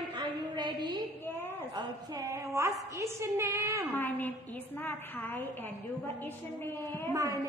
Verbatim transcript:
Are you ready? Yes. Okay. What's your name? My name is Na Thai, and you what is your name? My name